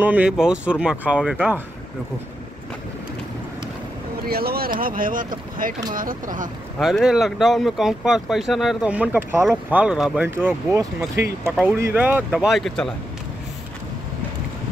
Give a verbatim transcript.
में बहुत सुरमा खाओगे का। देखो रियलवा रहा भैया तब फाइट मारत रहा। अरे लॉकडाउन में कहूँ पास पैसा नहीं रहा तो अम्मन का फालो फाल रहा बहन चो, गोश्त मछली पकौड़ी रहा दबाई के चला।